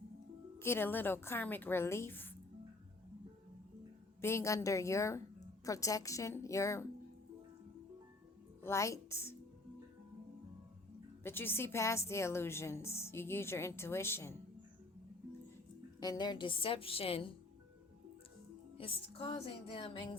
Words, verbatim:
get a little karmic relief being under your protection, your light. But you see past the illusions. You use your intuition. And their deception is causing them anxiety.